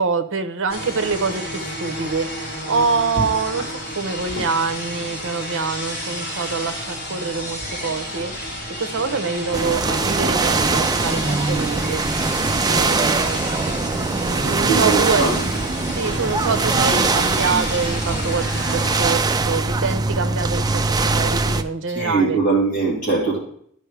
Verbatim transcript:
po' per anche per le cose più stupide. Ho non so come con gli anni, piano piano, ho cominciato a lasciar correre molte cose e questa cosa mi ha aiutato a vivere meglio, sì, non so se hai cambiato, hai fatto qualche percorso, ti senti cambiato rispetto a prima in Sì, generale? totalmente, cioè, to-